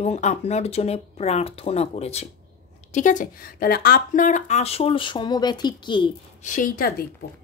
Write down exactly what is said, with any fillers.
এবং আপনার জন্য প্রার্থনা করেছে। ঠিক আছে, তাহলে আপনার আসল সমব্যথী কে সেইটা দেখব।